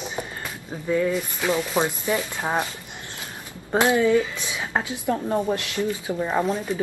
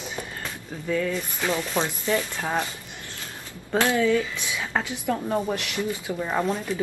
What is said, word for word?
this little corset top, but I just don't know what shoes to wear. I wanted to do